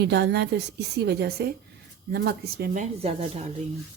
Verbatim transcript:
डालना है, तो इसी वजह से नमक इसमें मैं ज़्यादा डाल रही हूँ।